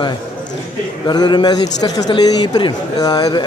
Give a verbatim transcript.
Nei. Verðurðu með þitt sterkasta lið í byrjun? Eða er